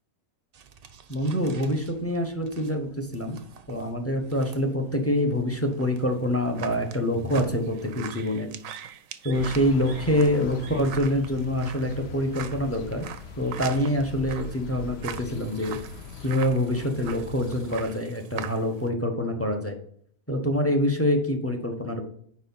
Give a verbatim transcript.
বন্ধু, ভবিষ্যৎ নিয়ে আসলে চিন্তা করতেছিলাম। তো আমাদের তো আসলে প্রত্যেকেরই ভবিষ্যৎ পরিকল্পনা বা একটা লক্ষ্য আছে প্রত্যেকের জীবনে। তো সেই লক্ষ্যে লক্ষ্য অর্জনের জন্য আসলে একটা পরিকল্পনা দরকার। তো তা নিয়ে আসলে চিন্তা ভাবনা করতেছিলাম যে কিভাবে ভবিষ্যতে লক্ষ্য অর্জন করা যায়, একটা ভালো পরিকল্পনা করা যায়। তো তোমার এই বিষয়ে কি পরিকল্পনা?